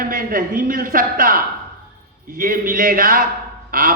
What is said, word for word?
में नहीं मिल सकता, ये मिलेगा